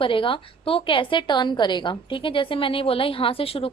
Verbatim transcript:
करेगा तो कैसे टर्न करेगा, ठीक है। जैसे मैंने बोला यहाँ से शुरू